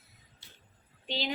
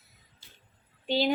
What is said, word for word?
तीन